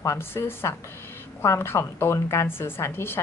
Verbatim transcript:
ความซื่อสัตย์ความถ่อมตนการสื่อสารที่ชัด